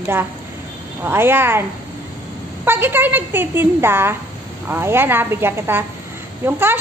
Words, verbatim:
O, ayan. Pag ikaw nagtitinda, o, ayan ha, bigyan kita. Yung cash